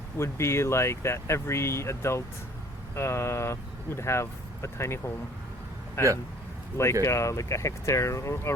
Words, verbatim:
would be like that every adult uh, would have a tiny home and yeah. like okay. uh, like a hectare or, or